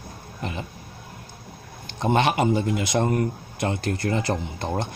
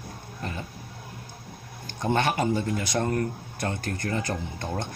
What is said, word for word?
係啦。咁喺黑暗裏邊就想就調轉啦，做唔到啦。